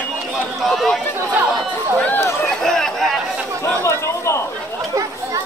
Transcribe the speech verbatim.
좋은 거, 좋은 거.